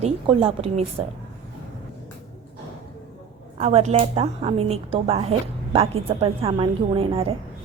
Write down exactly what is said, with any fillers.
कोल्हापुरी मिसळ. आवरले आता आम्ही निघतो बाहेर, बाकीचं पण सामान घेऊन येणार आहे.